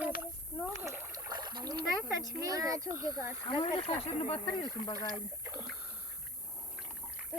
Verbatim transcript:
Ben saçmalıyım. Çok güzel. Ama öyle taşlarını bastırıyorsun bak aynı.